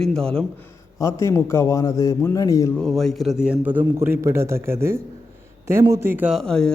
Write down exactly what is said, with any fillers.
இருந்தாலும் அதிமுகவானது முன்னணியில் வைக்கிறது என்பதும் குறிப்பிடத்தக்கது. தேமுதிக